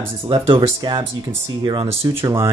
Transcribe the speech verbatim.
It's leftover scabs you can see here on the suture line.